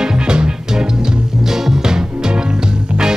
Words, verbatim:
(no speech)